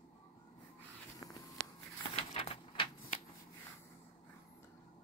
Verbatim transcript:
(no speech)